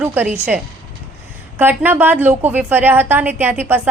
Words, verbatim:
શરૂ કરી છે. ઘટના બાદ લોકો વિફર્યા હતા અને ત્યાંથી પસાર